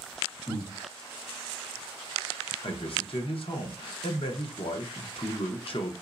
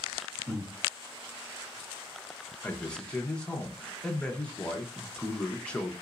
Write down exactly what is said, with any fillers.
I visited his home and met his wife and two little children.